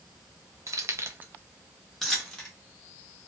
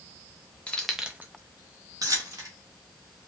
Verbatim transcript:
(no speech)